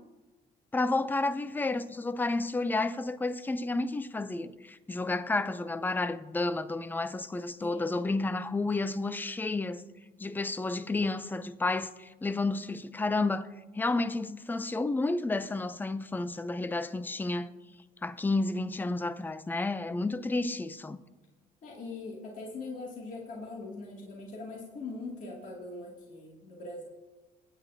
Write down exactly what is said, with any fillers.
Para voltar a viver, as pessoas voltarem a se olhar e fazer coisas que antigamente a gente fazia. Jogar carta, jogar baralho, dama, dominó, essas coisas todas, ou brincar na rua e as ruas cheias de pessoas, de criança, de pais levando os filhos. Caramba, realmente a gente se distanciou muito dessa nossa infância, da realidade que a gente tinha há quinze, vinte anos atrás, né? É muito triste isso. É, e até esse negócio de acabar a luz, né? Antigamente era mais comum ter apagão aqui no Brasil.